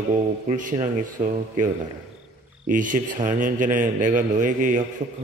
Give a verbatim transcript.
하고 불신앙에서 깨어나라. 이십사 년 전에 내가 너에게 약속한